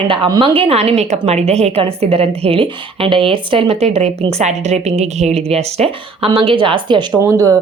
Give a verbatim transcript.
And ಅಮ್ಮಂಗೆ ನಾನೇ makeup ಮಾಡಿದ್ದೆ ಹೇಗೆ ಕಾಣಿಸ್ತಿದ್ದಾರೆ ಅಂತ ಹೇಳಿ. ಆ್ಯಂಡ್ ಹೇರ್ ಸ್ಟೈಲ್ ಮತ್ತು ಡ್ರೇಪಿಂಗ್, ಸ್ಯಾರಿ ಡ್ರೇಪಿಂಗಿಗೆ ಹೇಳಿದ್ವಿ ಅಷ್ಟೇ. ಅಮ್ಮಂಗೆ ಜಾಸ್ತಿ ಅಷ್ಟೊಂದು